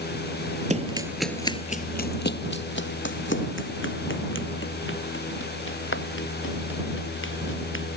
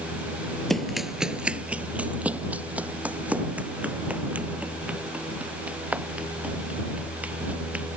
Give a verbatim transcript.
(no speech)